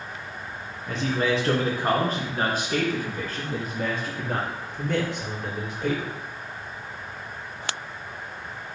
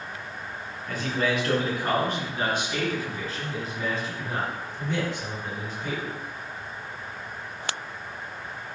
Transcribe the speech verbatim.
As he glanced over the columns, he could not state the conviction that his master could not commit some of them in his paper.